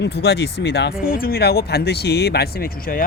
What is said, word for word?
두 가지 있습니다. 네. 소중이라고 반드시 말씀해 주셔야